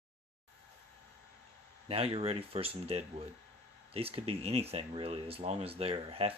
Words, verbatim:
Now you're ready for some deadwood. These could be anything really, as long as they are half